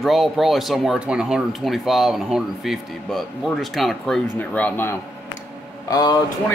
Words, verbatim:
Draw probably somewhere between one hundred twenty-five and one hundred fifty, but we're just kind of cruising it right now. Uh, twenty